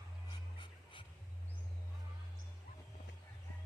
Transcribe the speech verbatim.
(no speech)